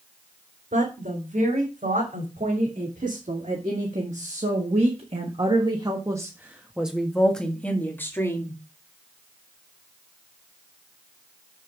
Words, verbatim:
But the very thought of pointing a pistol at anything so weak and utterly helpless was revolting in the extreme.